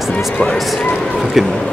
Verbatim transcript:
this place. Fucking